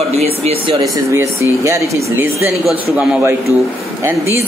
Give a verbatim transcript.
D S B S C or S S B S C, here it is less than equals to gamma by two, and these